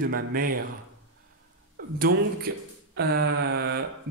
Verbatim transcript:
de ma mère. Donc, euh,